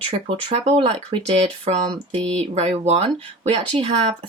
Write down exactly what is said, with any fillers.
triple treble like we did from the row one. We actually have